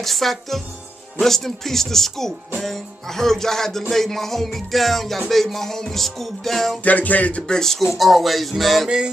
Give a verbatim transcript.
X Factor, rest in peace to Scoop, man. I heard y'all had to lay my homie down. Y'all laid my homie Scoop down. Dedicated to Big Scoop always, man. You know what I mean?